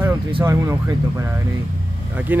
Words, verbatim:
Utilizaba algún objeto para agredir. ¿A quién